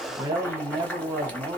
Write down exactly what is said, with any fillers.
Well, you never was.